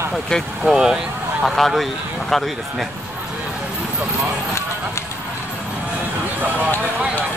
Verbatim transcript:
これ結構明るい明るいですね。